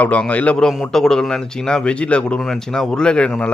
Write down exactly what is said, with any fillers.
சாப்பிடுவாங்க. இல்லை ப்ரோ முட்டை கொடுக்கணும்னு நினச்சிங்கன்னா வெஜ்ஜில் கொடுக்கணும்னு நினச்சிங்கன்னா உருளைக்கிழங்கு நல்லா